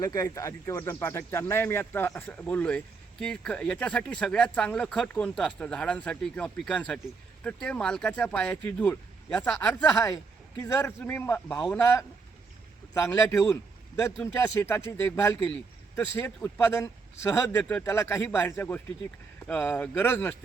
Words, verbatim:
काही आदित्यवर्धन पाठक त्यांनाही मी आत्ता असं बोललो आहे की ख याच्यासाठी सगळ्यात चांगलं खत कोणतं असतं झाडांसाठी किंवा पिकांसाठी, तर ते मालकाच्या पायाची धूळ. याचा अर्थ हा आहे की जर तुम्ही भावना चांगल्या ठेवून जर तुमच्या शेताची देखभाल केली तर शेत उत्पादन सहज देतं, त्याला काही बाहेरच्या गोष्टीची गरज नसते.